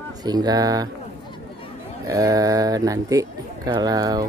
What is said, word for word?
sehingga eh, nanti kalau